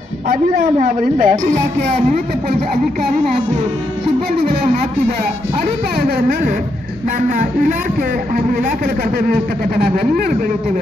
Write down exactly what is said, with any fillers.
ಅವಿರಾಮ ಅವರಿಂದ ಇಲಾಖೆಯ ನಿವೃತ್ತ ಪೊಲೀಸ್ ಅಧಿಕಾರಿ ಹಾಗೂ ಸಿಬ್ಬಂದಿಗಳು ಹಾಕಿದ ಅಡಿಪಾಯಗಳ ಮೇಲೆ ನಮ್ಮ ಇಲಾಖೆ ಹಾಗೂ ಇಲಾಖೆಯ ಕರ್ತವ್ಯ ಇರ್ತಕ್ಕಂಥ ನಾವೆಲ್ಲರೂ ಬೆಳೆಯುತ್ತೇವೆ.